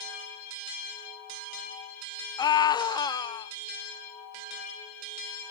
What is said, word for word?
Ah!